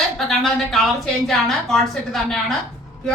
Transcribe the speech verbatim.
ഇപ്പൊ കണ്ടതിന്റെ colour change ആണ്, code set തന്നെയാണ്.